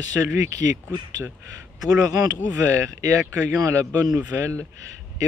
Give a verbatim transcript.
celui qui écoute pour le rendre ouvert et accueillant à la bonne nouvelle et